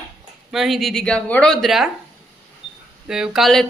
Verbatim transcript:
માહી દીદી ગામ વડોદરા. તો કાલે